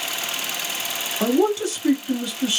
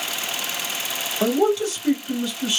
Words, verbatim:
I want to speak to Mister